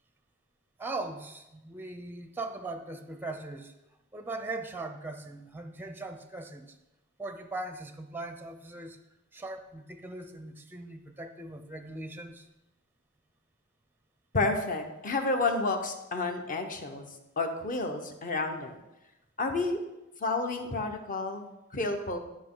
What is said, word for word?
Owls. We talked about those professors. What about hedgehog cousins? Hedgehog's cousins, porcupines as compliance officers, sharp, meticulous, and extremely protective of regulations. Perfect. Everyone walks on eggshells or quills around them. Are we following protocol? Quill poke